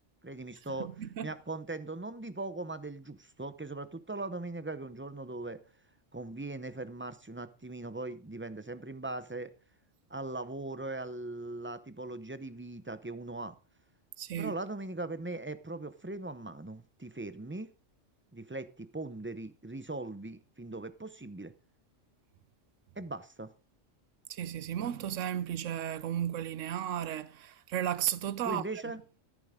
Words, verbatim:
Credimi, sto, mi accontento non di poco ma del giusto, che soprattutto la domenica, che è un giorno dove conviene fermarsi un attimino, poi dipende sempre in base al lavoro e alla tipologia di vita che uno ha. Però Sì, la domenica per me è proprio freno a mano, ti fermi, rifletti, ponderi, risolvi fin dove è possibile e basta. sì, sì, sì, molto semplice, comunque lineare, relax Tu totale. invece?